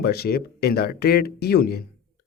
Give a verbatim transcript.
membership in the trade union.